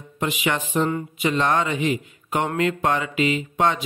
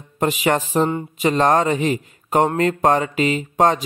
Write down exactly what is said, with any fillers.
ਪ੍ਰਸ਼ਾਸਨ ਚਲਾ ਰਹੀ ਕੌਮੀ ਪਾਰਟੀ ਭਾਜਪਾ